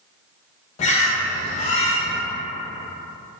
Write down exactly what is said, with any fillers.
(no speech)